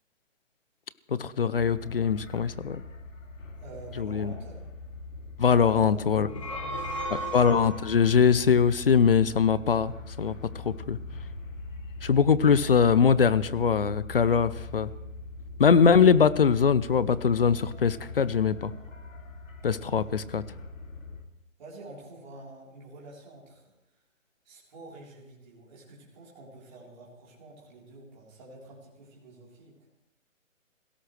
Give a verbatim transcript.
L'autre de Riot Games, comment il s'appelle? Euh, J'ai oublié. Valorant. Valorant, voilà. Ouais, Valorant, j'ai j'ai essayé aussi, mais ça m'a pas, ça m'a pas trop plu. Je suis beaucoup plus euh, moderne, tu vois, euh, Call of. euh. Même, même les Battlezone, tu vois, Battlezone sur P S quatre, j'aimais pas. P S trois, P S quatre. Vas-y, on trouve un- une relation entre sport et jeux vidéo. Est-ce que tu penses qu'on peut faire le rapprochement entre les deux ou pas? Ça va être un petit peu philosophique.